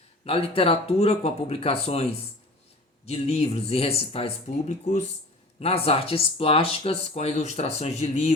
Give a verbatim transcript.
Na literatura, com publicações de livros e recitais públicos. Nas artes plásticas, com ilustrações de livros,